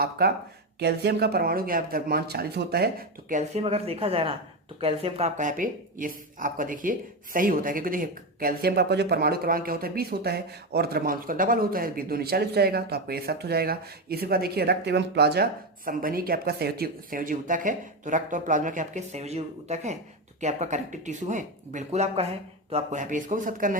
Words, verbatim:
आपका कैल्शियम का परमाणु के यहाँ पे द्रव्यमान चालीस होता है। तो कैल्शियम अगर देखा जाए ना तो कैल्शियम का आपका यहाँ पे ये आपका देखिए सही होता है, क्योंकि देखिए कैल्शियम का आपका जो परमाणु क्रमांक क्या होता है बीस होता है और द्रव्यमान उसका डबल होता है, बीस दूनी चालीस हो जाएगा, तो आपको ये सत्य हो जाएगा। इसी का देखिए रक्त एवं प्लाज्मा संबंधी के आपका संयोजी संयोजी ऊतक है, तो रक्त और प्लाज्मा के आपके संयोजी ऊतक है, तो क्या आपका कनेक्टिव टिश्यू है, बिल्कुल आपका है, तो आपको यहाँ पे इसको भी सत्य करना है।